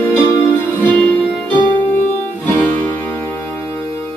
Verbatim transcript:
(no speech)